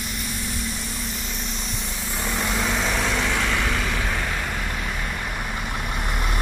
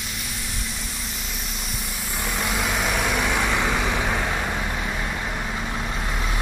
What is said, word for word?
(no speech)